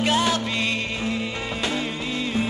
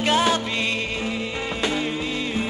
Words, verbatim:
gabi.